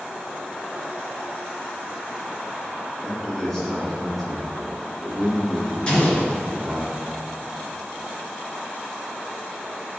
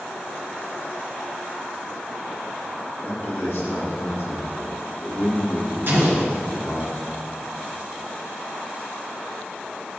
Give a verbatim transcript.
After this, I anointed the wind with the oil of God.